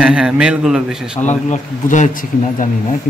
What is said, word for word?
হ্যাঁ হ্যাঁ মেলগুলো বিশেষ কালারগুলো বোঝা যাচ্ছে কিনা জানি না।